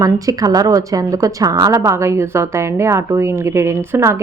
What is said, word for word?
మంచి కలర్ వచ్చేందుకు చాలా బాగా యూజ్ అవుతాయండి ఆ టూ ఇంగ్రీడియంట్స్. నాకు